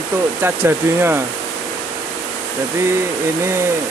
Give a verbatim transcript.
untuk cat jadinya. Jadi ini